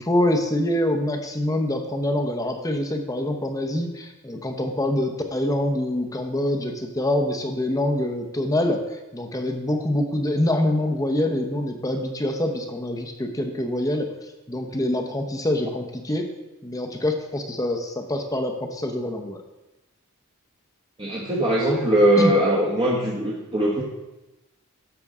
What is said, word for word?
faut essayer au maximum d'apprendre la langue. Alors après, je sais que par exemple en Asie, euh, quand on parle de Thaïlande ou Cambodge, et cetera, on est sur des langues euh, tonales, donc avec beaucoup, beaucoup, d- énormément de voyelles, et nous, on n'est pas habitué à ça puisqu'on a juste que quelques voyelles, donc les- l'apprentissage est compliqué, mais en tout cas, je pense que ça, ça passe par l'apprentissage de la langue. Ouais. Après, par exemple, euh, alors moi, du- pour le coup,